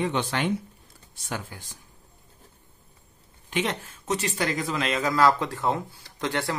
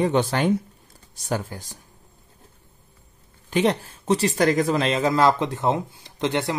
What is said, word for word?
गॉसाइन surface. ठीक है, कुछ इस तरीके से बनाइए। अगर मैं आपको दिखाऊं तो जैसे